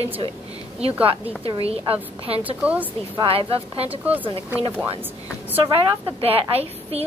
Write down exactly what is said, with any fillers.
into it. You got the Three of Pentacles, the Five of Pentacles, and the Queen of Wands. So right off the bat, I feel